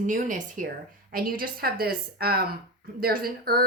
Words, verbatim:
newness here. And you just have this, um, there's an urge